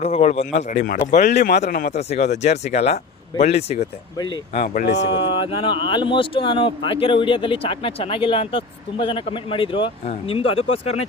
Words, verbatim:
ಕರುಗಳು ಬಂದ್ಮೇಲೆ ರೆಡಿ ಮಾಡಿ. ಬಳ್ಳಿ ಮಾತ್ರ ನಮ್ಮ ಹತ್ರ ಸಿಗೋದು, ಜೇರ್ ಸಿಗಲ್ಲ, ಬಳ್ಳಿ ಸಿಗುತ್ತೆ. ಬಳ್ಳಿ ಹಾ ಬಳ್ಳಿ ಸಿಗುತ್ತೆ. ನಾನು ಆಲ್ಮೋಸ್ಟ್ ನಾನು ಹಾಕಿರೋ ವಿಡಿಯೋದಲ್ಲಿ ಚಾಕ್ನ ಚೆನ್ನಾಗಿಲ್ಲ ಅಂತ ತುಂಬಾ ಜನ ಕಮೆಂಟ್ ಮಾಡಿದ್ರು. ನಿಮ್ದು ಅದಕ್ಕೋಸ್ಕರನೇ